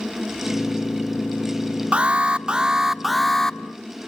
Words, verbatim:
(no speech)